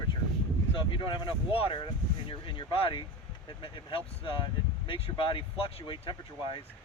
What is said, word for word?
So if you don't have enough water in your in your body, it, it helps. Uh, it makes your body fluctuate temperature-wise